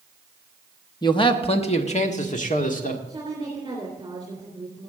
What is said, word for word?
You'll have plenty of chances to show this stuff. Shall I make another acknowledgement of reasoning?